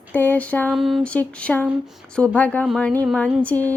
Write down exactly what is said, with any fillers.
तेषां शिक्षां सुभगमणिमञ्जी